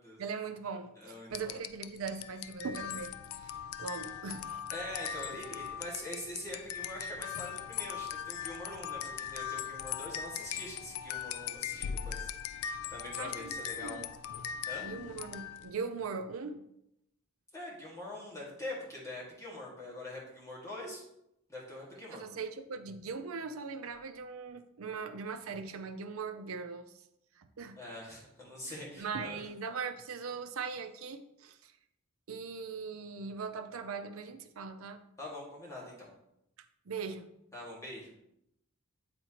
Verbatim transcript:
Ele é muito bom. É muito Mas eu queria bom. que ele fizesse mais filmes, eu quero ver. Logo. É, então, ele, ele- mas esse, esse Happy Gilmore eu acho que é mais claro do primeiro, acho que tem o Gilmore um, né? Porque tem o Gilmore dois, eu não assisti, acho que esse Gilmore um eu não assisti depois. Também pra ver se é legal. Hã? Gilmore, Gilmore um? É, Gilmore um deve ter, porque é Happy Gilmore, agora é Happy Gilmore dois, deve ter o Happy Eu só Gilmore. sei, tipo, de Gilmore eu só lembrava de, um, de, uma, de uma série que chama Gilmore Girls. É, eu não sei. Mas, amor, eu preciso sair aqui e voltar pro trabalho. Depois a gente se fala, tá? Tá bom, combinado então. Beijo. Tá bom, beijo.